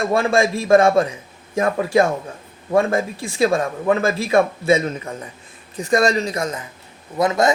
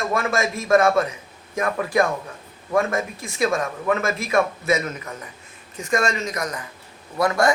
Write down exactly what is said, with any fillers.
one by we बराबर है, यहाँ पर क्या होगा, वन बाई वी किसके बराबर, वन बाई वी का वैल्यू निकालना है, किसका वैल्यू निकालना है, वन बाय